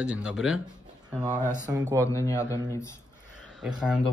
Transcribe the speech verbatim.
Dzień dobry. No, ja jestem głodny, nie jadłem nic. Jechałem do